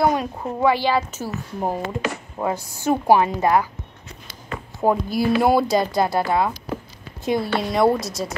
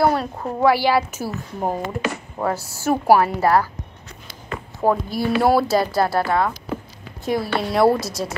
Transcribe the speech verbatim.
Go in creative mode or Sukanda for you know da da da da to you know da da da